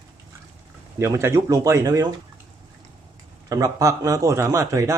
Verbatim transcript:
เดี๋ยวมันจะยุบลงไปนะพี่น้องสำหรับผักนะก็สามารถใส่ได้